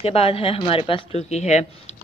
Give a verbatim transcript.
इसके बाद है हमारे पास जो कि है